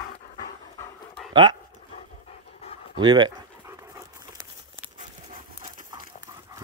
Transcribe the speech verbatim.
Ah! Leave it.